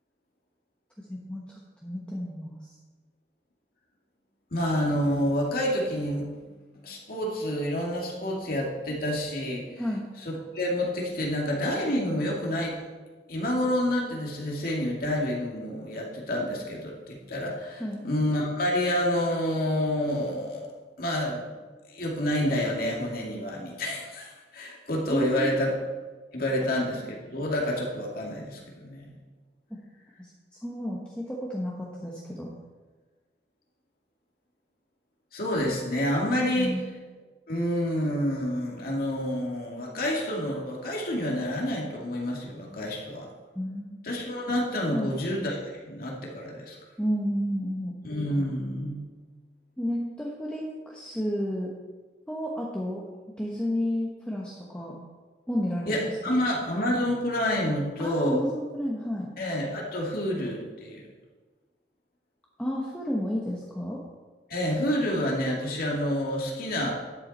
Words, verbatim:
後でもうちょっと見てみます。まああの若い時にスポーツいろんなスポーツやってたし、はい。それ持ってきてなんかダイビングも良くない今頃になってですね先生にダイビングもやってたんですけどって言ったら、はい。うん、あんまりあのまあ良くないんだよね骨にはみたいなことを言われた言われたんですけどどうだかちょっとわかんないですけどね。そんなの聞いたことなかったですけど。そうですね。あんまり、うーん、あの、若い人の、若い人にはならないと思いますよ、若い人は。うん。私もなったのごじゅう代になってからですかうん。ら。うーん。ネットフリックスと、あと、ディズニープラスとかを見られいや、るんですアかマ、アマゾンプライムあ、アマゾンと、プライム、はい。えーあと Hulu っていう。あ、フールもいいですかえー、Hulu はね、私あの、好きな